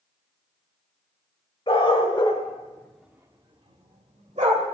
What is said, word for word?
(no speech)